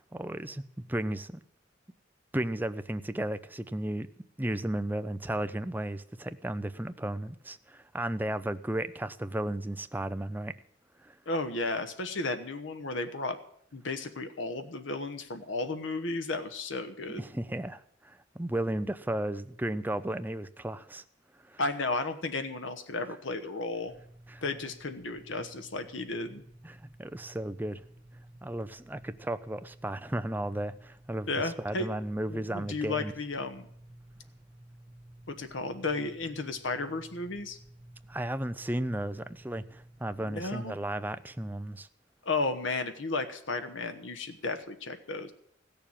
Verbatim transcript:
always brings brings everything together because he can use, use them in real intelligent ways to take down different opponents. And they have a great cast of villains in Spider-Man, right? Oh, yeah, especially that new one where they brought basically all of the villains from all the movies. That was so good. Yeah. William Dafoe's Green Goblin, he was class. I know. I don't think anyone else could ever play the role. They just couldn't do it justice like he did. It was so good. I love. I could talk about Spider-Man all day. I love yeah. the Spider-Man hey, movies and the game. Do you like the um? What's it called? The Into the Spider-Verse movies? I haven't seen those actually. I've only no. seen the live-action ones. Oh man, if you like Spider-Man, you should definitely check those